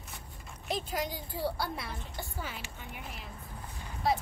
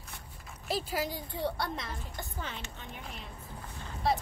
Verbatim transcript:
it turns into a mound of slime on your hands.